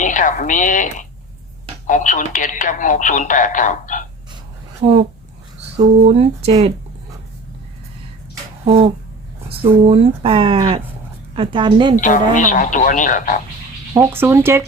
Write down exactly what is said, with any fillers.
นี่ครับมีหกศูนย์เจ็ดกับหกศูนย์แปดครับหกศูนย์เจ็ดหกศูนย์แปดอาจารย์เน้นตัวได้มีสองตัวนี่แหละครับหกศูนย์เจ็ด